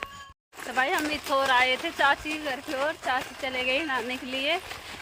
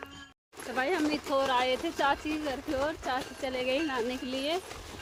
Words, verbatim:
तो भाई हम इथोर आए थे चाची घर की ओर, चाची चले गई नहाने के लिए।